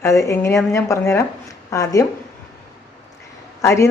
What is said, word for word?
അത് എങ്ങനെയാണെന്ന് ഞാൻ പറഞ്ഞുതരാം. ആദ്യം അരി